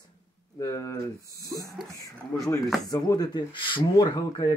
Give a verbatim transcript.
можливість заводити, шморгалка.